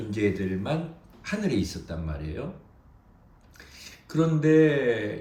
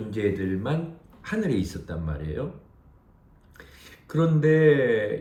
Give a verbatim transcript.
존재들만 하늘에 있었단 말이에요. 그런데